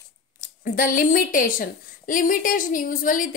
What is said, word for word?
The limitation. Limitation usually